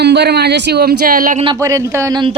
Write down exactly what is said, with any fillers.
number माझ्या शिवमच्या लग्नापर्यंत नंतर